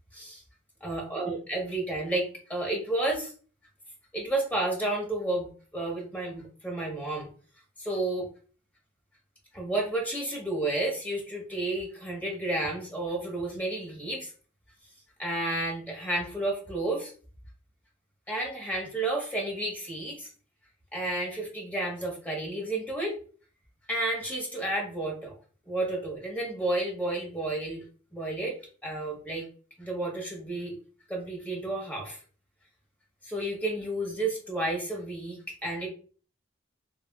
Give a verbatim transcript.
uh, uh, every time. Like uh, it was it was passed down to her uh, with my from my mom. So what what she used to do is she used to take one hundred grams of rosemary leaves and a handful of cloves and a handful of fenugreek seeds and fifty grams of curry leaves into it, and she used to add water water to it, and then boil boil boil boil it, uh, like the water should be completely into a half. So you can use this twice a week, and it